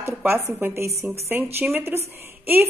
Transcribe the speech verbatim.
quase cinquenta e cinco centímetros, e